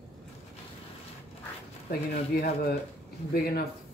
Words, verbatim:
Like, you know, if you have a big enough